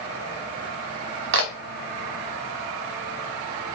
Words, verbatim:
(no speech)